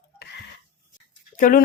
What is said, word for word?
চলুন